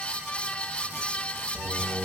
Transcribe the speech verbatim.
(no speech)